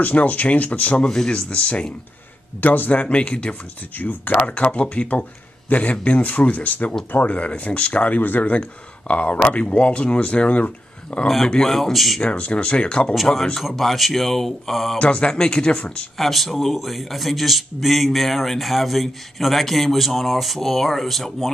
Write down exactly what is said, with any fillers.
Personnel's changed, but some of it is the same. Does that make a difference that you've got a couple of people that have been through this, that were part of that? I think Scotty was there. I think uh, Robbie Walton was there. And there, uh, Matt maybe Welch. Uh, yeah, I was going to say a couple of John others. John Corbaccio. Um, Does that make a difference? Absolutely. I think just being there and having, you know, that game was on our floor. It was at one